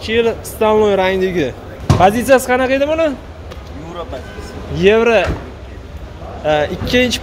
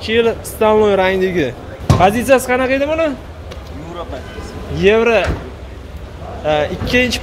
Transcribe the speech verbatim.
ikki yil Stalnoy rangdagi. Pozitsiyasi qanaqa edi buni? Yevro. Yevro. ikkinchi